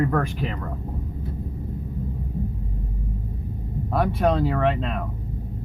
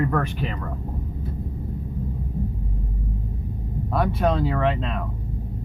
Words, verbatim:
reverse camera. I'm telling you right now,